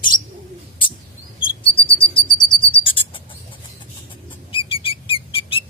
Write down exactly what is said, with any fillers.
(no speech)